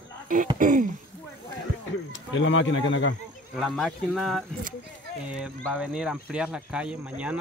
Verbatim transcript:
¿Y la máquina que anda acá? La máquina eh, va a venir a ampliar la calle mañana.